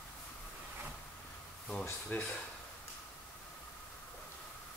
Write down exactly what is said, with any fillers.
脳室です。